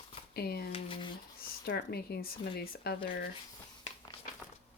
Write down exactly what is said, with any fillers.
and start making some of these other